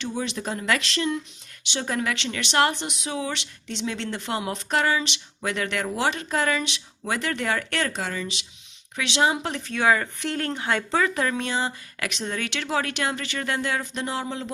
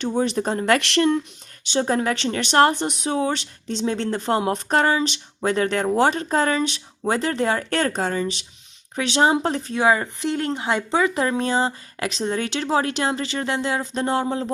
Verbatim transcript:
towards the convection. So convection is also source. These may be in the form of currents, whether they are water currents, whether they are air currents. For example, if you are feeling hyperthermia, accelerated body temperature than that of the normal